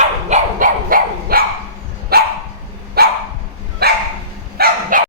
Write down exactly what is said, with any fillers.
(no speech)